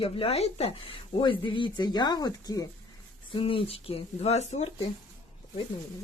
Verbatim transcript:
Уявляєте? Ось, дивіться, ягодки, сунички, два сорти. Видно?